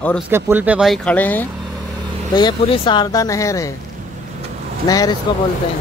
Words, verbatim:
और उसके पुल पे भाई खड़े हैं। तो ये पूरी शारदा नहर है, नहर इसको बोलते हैं।